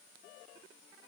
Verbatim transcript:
(no speech)